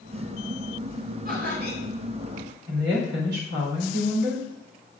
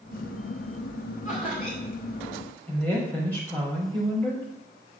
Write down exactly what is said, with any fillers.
Can they finish plowing, he wondered.